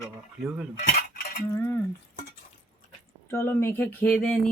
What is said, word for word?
বাবা খুলে গেল। হুম, চলো মেখে খেয়ে দিয়ে নি।